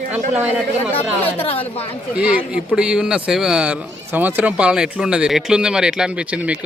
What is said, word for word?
ఇప్పుడు ఈ ఉన్న సంవత్సరం పాలన ఎట్లున్నది, ఎట్లుంది మరి, ఎట్లా అనిపించింది మీకు?